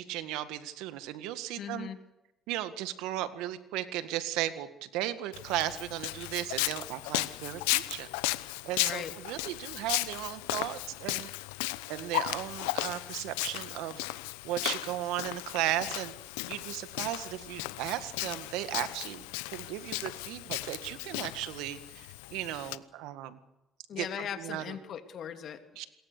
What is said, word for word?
and y'all be the students, and you'll see them, Mhm. you know, just grow up really quick and just say, "Well, today we're class, we're gonna do this," and they'll act like they're a teacher. And so Right. they really do have their own thoughts and and their own, uh, perception of what should go on in the class, and you'd be surprised that if you ask them, they actually can give you good feedback that you can actually, you know, um, Yeah, get they have something some out of. input towards it.